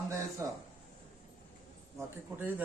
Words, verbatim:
वाक्य कुठेही